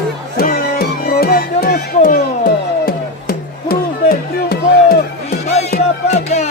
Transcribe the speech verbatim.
San Román de Orozco, Cruz del Triunfo y Mayapata.